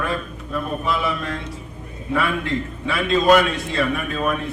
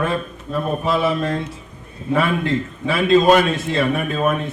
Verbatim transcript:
Rep Member of Parliament Nandi. Nandi one is here. Nandi one is